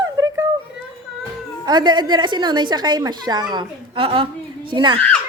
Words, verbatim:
Dira ka. Oh, dira si Nonoy sakay masyang. Oo. Sina.